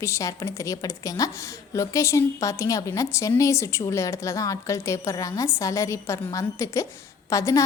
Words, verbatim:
Share பண்ணி தெரியப்படுத்திக்கங்க. Location பார்த்தீங்க அப்படின்னா சென்னையை சுற்றி உள்ள இடத்துல தான் ஆட்கள் தேவைப்படுறாங்க. சேலரி பர் மந்த்துக்கு பதினாறு